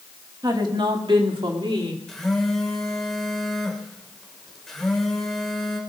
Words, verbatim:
Had it not been for me,